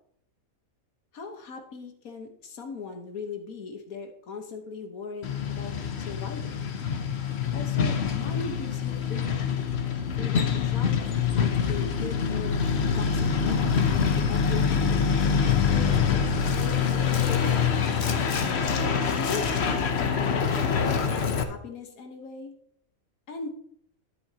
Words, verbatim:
How happy can someone really be if they're constantly worried about surviving? Also, how do you see freedom? Freedom to travel, to live in a toxic environment without restrictions, or just freedom to exist without happiness anyway? And